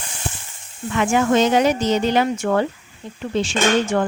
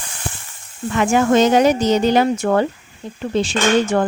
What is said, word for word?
ভাজা হয়ে গেলে দিয়ে দিলাম জল, একটু বেশি করেই জল